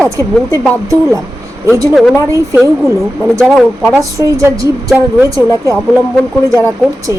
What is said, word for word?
আজকে বলতে বাধ্য হলাম। এই জন্য ওনার এই ফেউগুলো মানে যারা পরাশ্রয়ী যা জীব যারা রয়েছে ওনাকে অবলম্বন করে যারা করছে